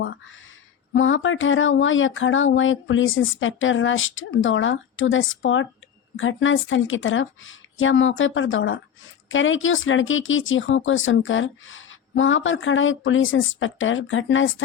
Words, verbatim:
हुआ। वहाँ पर ठहरा हुआ या खड़ा हुआ एक पुलिस इंस्पेक्टर रश्ड दौड़ा टू द स्पॉट, घटना स्थल की तरफ या मौके पर दौड़ा। कह रहे कि उस लड़के की चीखों को सुनकर वहाँ पर खड़ा एक पुलिस इंस्पेक्टर घटना स्थल